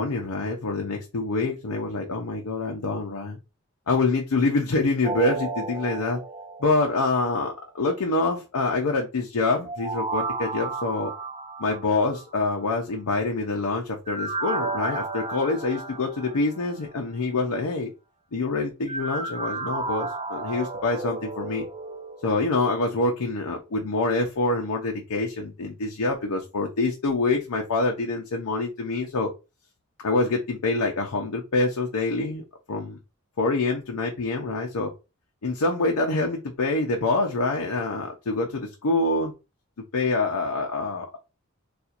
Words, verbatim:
right, for the next two weeks. And I was like, oh my God, I'm done, right? I will need to live inside university, things like that. But uh, lucky enough, uh, I got at this job, this robotica job. So my boss uh, was inviting me to lunch after the school, right? After college, I used to go to the business, and he was like, hey, do you already take your lunch? I was, no, boss. And he used to buy something for me. So, you know, I was working uh, with more effort and more dedication in this job because for these two weeks, my father didn't send money to me. So I was getting paid like a hundred pesos daily from four a m to nine p m, right? So in some way that helped me to pay the boss, right? Uh, to go to the school, to pay a, a,